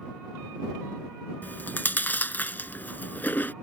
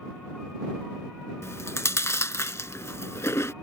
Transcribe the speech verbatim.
(no speech)